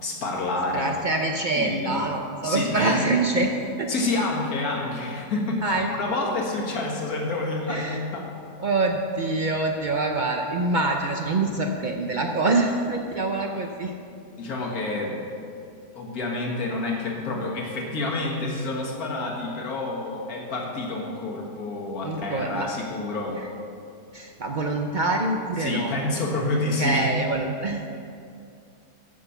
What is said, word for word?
sparlare. Comprarsi la vicenda. Di... Sì. Comprarsi la vicenda. Sì, sì, anche, anche. Ah, una volta è successo, se devo dire. Oddio, oddio, ma guarda, immagino, cioè non mi sorprende la cosa, mettiamola così. Diciamo che ovviamente non è che proprio effettivamente si sono sparati, però è partito un colpo a un terra, colpo. Sicuro. Ma volontario oppure sì, no? Penso proprio di sì. Ok, volontario.